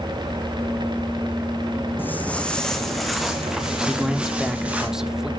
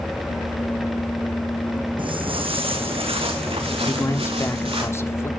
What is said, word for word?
He glanced back across the flat